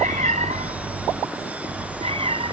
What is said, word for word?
(no speech)